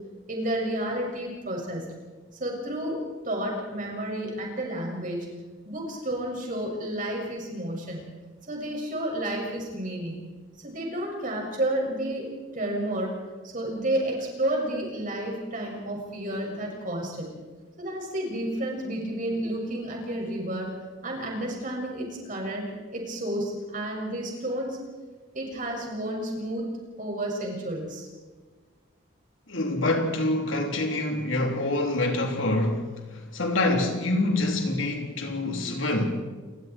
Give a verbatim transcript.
in the reality processed. So, through thought, memory, and the language, books don't show life is motion. So, they show life is meaning. So, they don't capture the turmoil. So, they explore the lifetime of fear that caused it. So, that's the difference between looking at a river and understanding its current, its source, and the stones it has worn smooth over centuries. Mm, But to continue your own metaphor, sometimes you just need to swim